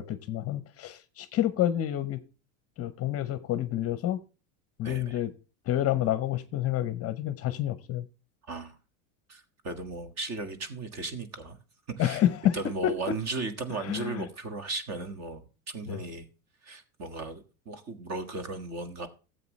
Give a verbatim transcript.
그랬지만 한 십 킬로미터까지 여기 저 동네에서 거리 들려서 물론 이제 대회를 한번 나가고 싶은 생각인데 아직은 자신이 없어요. 아, 그래도 뭐 실력이 충분히 되시니까 일단 뭐 완주 일단 완주를 목표로 하시면은 뭐 충분히 뭔가 뭐 그런 무언가